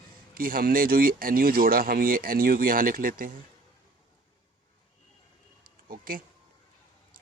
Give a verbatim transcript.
कि हमने जो ये एन यू जोड़ा, हम ये एन यू को यहाँ लिख लेते हैं। ओके,